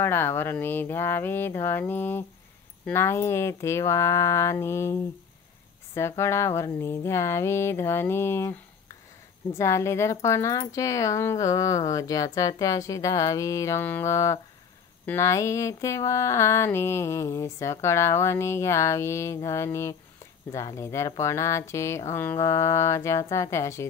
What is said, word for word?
गडावरणी द्यावे ध्वनी नाही ठेवानी, सकळावरणी द्यावे ध्वनी झाले दर्पणाचे अंग, ज्याचा त्याशी धावी रंग नाही ठेवानी, सकळावरणी घ्यावी ध्वनी झाले दर्पणाचे अंग, ज्याचा त्याशी